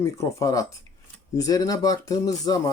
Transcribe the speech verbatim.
mikrofarad. Üzerine baktığımız zaman